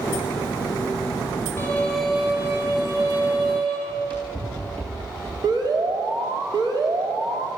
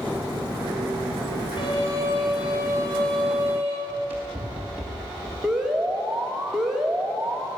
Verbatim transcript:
(no speech)